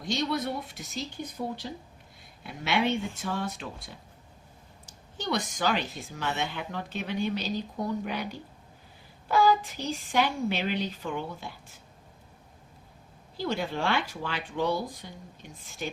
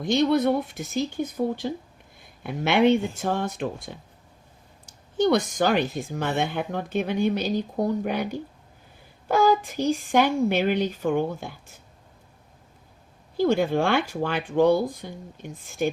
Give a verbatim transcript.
He was off to seek his fortune and marry the Tsar's daughter. He was sorry his mother had not given him any corn brandy, but he sang merrily for all that. He would have liked white rolls and instead